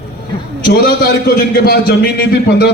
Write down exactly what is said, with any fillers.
चौदह तारीख को जिनके पास जमीन नहीं थी, पंद्रह